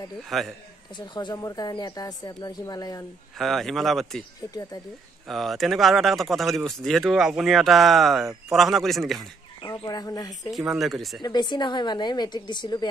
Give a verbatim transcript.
হয় হয় তাৰছত হজমৰ কাৰণে এটা আছে আপোনাৰ হিমালয়ান হ্যাঁ হিমালয়াবতী সেইটো এটা দিও তেনেকৈ আৰু এটা কথা সুধিব যেহেতু আপুনি এটা পঢ়াশুনা কৰিছে নেকি আপুনি অ পঢ়াশুনা আছে কিমান লৈ কৰিছে বেছি নহয় মানে মেট্ৰিক দিছিলো